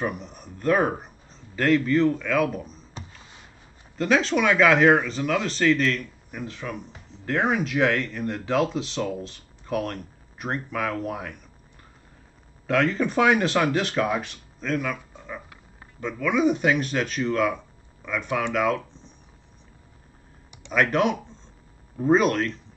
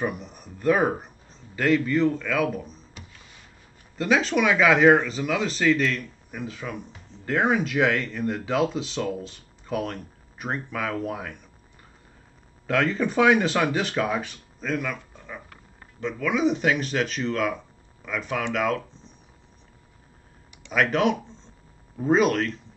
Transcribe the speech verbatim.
from their debut album. The next one I got here is another C D, and it's from Darren J and the Delta Souls, calling Drink My Wine. Now you can find this on Discogs, and uh, but one of the things that you uh, I found out, I don't really